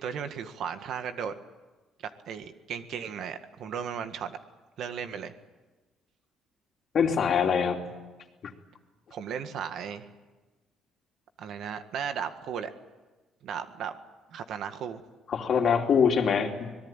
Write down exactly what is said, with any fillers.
ตัวที่มันถือขวานท่ากระโดดกับไอ้เก่งๆหน่อยอ่ะผมโดนมันวันช็อตอ่ะเลิกเล่นไปเลยเล่นสายอะไรครับผมเล่นสายอะไรนะน่าดาบคู่แหละดาบดาบคาตานะคู่เขาคาตานาคู่ใช่ไหม